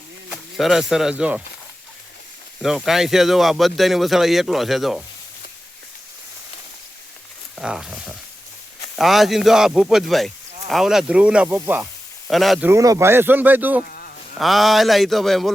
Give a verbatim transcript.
સરસ સરસ જો જો કાંઈ છે જો આ બધાની વસાળા એકલો છે જો હા હા હા આ છે જો આ ભૂપતભાઈ આ ઓલા ધ્રુવના પપ્પા અને આ ધ્રુવનો ભાઈ છો ને ભાઈ તું હા એટલે એ તો ભાઈ બોલો